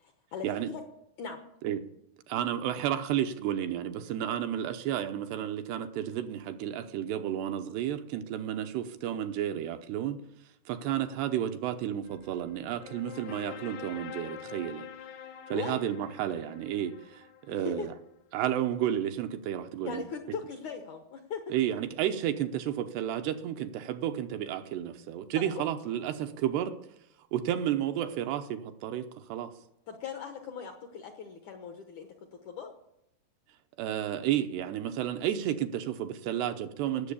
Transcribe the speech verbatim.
على يعني فكرة نعم. إيه. انا الحين راح اخليك تقولين يعني، بس ان انا من الاشياء يعني مثلا اللي كانت تجذبني حق الاكل قبل وانا صغير، كنت لما اشوف توم اند جيري ياكلون، فكانت هذه وجباتي المفضله اني اكل مثل ما ياكلون توم اند جيري، تخيلي. فلهذه المرحله يعني ايه آه على العموم قولي لي شنو كنت راح تقولي؟ يعني كنت تاكل زيهم. اي يعني اي شيء كنت اشوفه بثلاجتهم كنت احبه وكنت ابي اكل نفسه، وكذي خلاص للاسف كبرت وتم الموضوع في راسي بهالطريقه خلاص. طب كانوا اهلك هم يعطوك الاكل اللي كان موجود اللي انت كنت تطلبه؟ آه اي يعني مثلا اي شيء كنت اشوفه بالثلاجه بتوم اند جيري